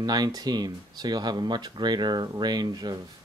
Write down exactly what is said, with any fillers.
nineteen, so you'll have a much greater range of